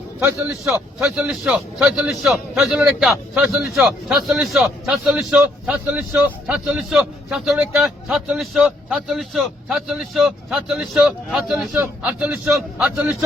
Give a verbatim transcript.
ছয়চল্লিশশো ছয়চল্লিশশো ছয়চল্লিশশো ছয়চল্লিশ একটা ছয়চল্লিশশো সাতচল্লিশশো সাতচল্লিশশো সাতচল্লিশশো সাতচল্লিশশো সাতচল্লিশ একটা সাতচল্লিশশো সাতচল্লিশশো সাতচল্লিশশো সাতচল্লিশশো সাতচল্লিশশো আটচল্লিশশো আটচল্লিশশো